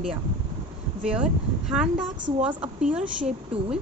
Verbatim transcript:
India, where hand axe was a pear-shaped tool